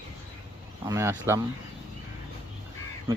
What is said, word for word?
আমি আসলাম